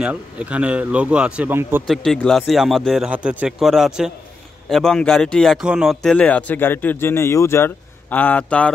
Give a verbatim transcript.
এখানে লোগো আছে এবং প্রত্যেকটি গ্লাসই আমাদের হাতে চেক করা আছে এবং গাড়িটি এখনও তেলে আছে। গাড়িটির যিনি ইউজার তার